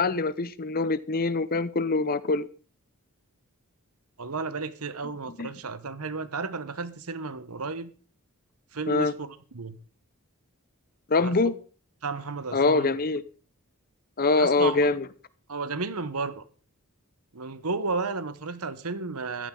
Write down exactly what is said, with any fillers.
اللي مفيش منهم اتنين وفاهم كله مع كله. والله انا بقالي كتير قوي ما اتفرجتش على افلام حلوه. انت عارف انا دخلت سينما من قريب فيلم اه اسمه رامبو. عارفه؟ رامبو. بتاع محمد اه عصام. جميل. يا اه اسطى اه هو جامد. هو جميل من بره، من جوه بقى لما اتفرجت على الفيلم آه،